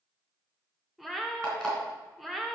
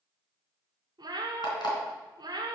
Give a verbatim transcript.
(no speech)